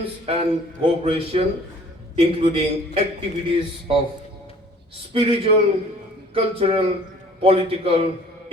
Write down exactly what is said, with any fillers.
and cooperation, including activities of spiritual, cultural, political,